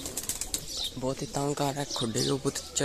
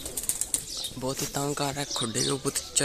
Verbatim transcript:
बहुत ही तंग कर रहा है खुड्डे के ऊपर